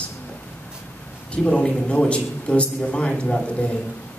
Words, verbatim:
People don't even know what goes through your mind throughout the day.